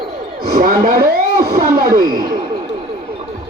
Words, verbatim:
Somebody, somebody.